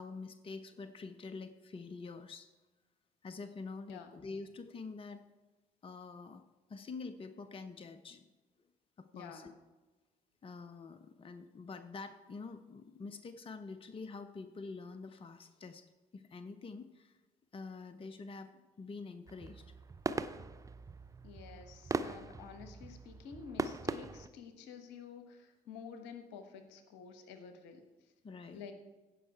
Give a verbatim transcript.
how mistakes were treated like failures, as if you know like Yeah, they used to think that uh, a single paper can judge a person. yeah, Uh, and but that you know mistakes are literally how people learn the fastest. If anything, uh, they should have been encouraged. yes. And honestly speaking, mistakes teaches you more than perfect scores ever will. Right. Like